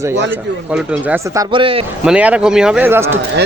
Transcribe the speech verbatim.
Quality অনুযায়ী। আচ্ছা তারপরে মানে এরকমই হবে জাস্ট